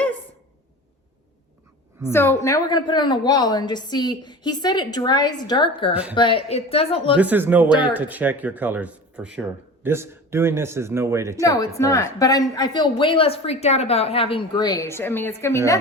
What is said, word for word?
is. Hmm. So now we're going to put it on the wall and just see. He said it dries darker, but it doesn't look This is no dark. way to check your colors for sure. This Doing this is no way to check No, it's not. But I'm, I feel way less freaked out about having grays. I mean, it's going to be yeah. nothing.